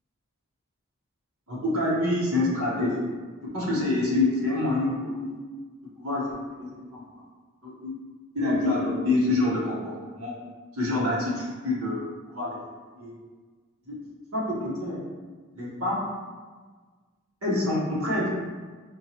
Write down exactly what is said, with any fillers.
En tout cas, lui, c'est un stratège. Je pense que c'est c'est- c'est un moyen pour lui de pouvoir gérer ses sentiments. Donc, il, il a dû adopter ce genre de comportement, ce genre d'attitude euh, pour pouvoir les gérer. Et je, je dois te le dire, les femmes, elles s'entraident.